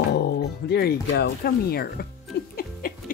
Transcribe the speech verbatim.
Oh, there you go. Come here.